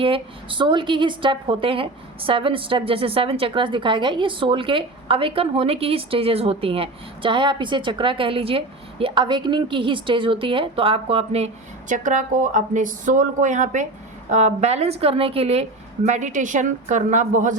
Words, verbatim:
ये सोल की ही स्टेप होते हैं। सेवन स्टेप जैसे सेवन चक्रास दिखाए गए, ये सोल के अवेकन होने की ही स्टेजेस होती हैं। चाहे आप इसे चक्रा कह लीजिए, ये अवेकनिंग की ही स्टेज होती है। तो आपको अपने चक्रा को, अपने सोल को यहाँ पे बैलेंस करने के लिए मेडिटेशन करना बहुत